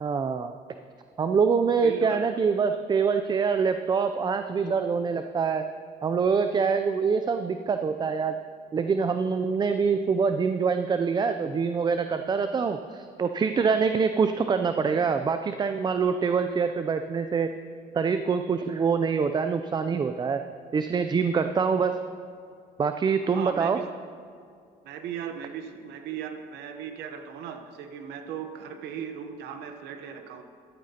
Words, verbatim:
हाँ, हम लोगों में क्या है ना कि बस टेबल चेयर लैपटॉप आंख भी दर्द होने लगता है। हम लोगों का क्या है कि ये सब दिक्कत होता है यार। लेकिन हमने भी सुबह जिम ज्वाइन कर लिया है तो जिम वगैरह करता रहता हूँ। तो फिट रहने के लिए कुछ तो करना पड़ेगा, बाकी टाइम मान लो टेबल चेयर पे बैठने से शरीर को कुछ वो नहीं होता है, नुकसान ही होता है। इसलिए जिम करता हूँ बस। बाकी तुम हाँ मैं बताओ। भी मैं भी यार मैं भी मैं भी यार मैं भी क्या करता हूँ ना, जैसे कि मैं तो घर पे ही रूम, जहाँ मैं फ्लैट ले रखा हूँ